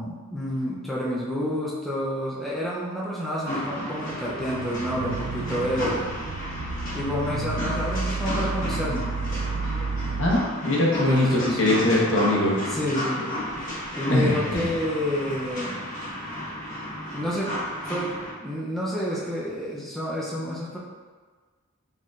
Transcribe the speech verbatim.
mm, sobre mis gustos. E- Era una persona bastante com- comunicativa, entonces me habló un poquito de... Tipo, me hizo, me hizo preguntas como para conocerme. Ah, mira qué bonito que quería ser tu amigo. Sí. Y me dijo que... No sé, fue- no sé, es que son, son, esas